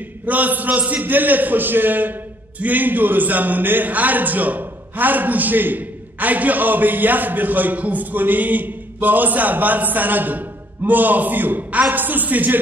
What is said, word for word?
راست راستی دلت خوشه توی این دور و زمونه هر جا هر گوشه‌ای اگه آب یخ بخوای کوفت کنی باز اول سند و معافی و عکس و سجل